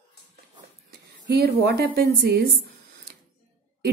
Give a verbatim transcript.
Here what happens is,